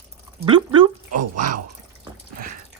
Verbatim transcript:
Bloop bloop. Oh wow.